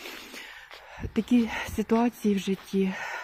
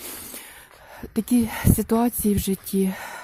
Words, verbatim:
такі ситуації в житті